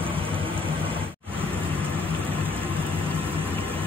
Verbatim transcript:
(no speech)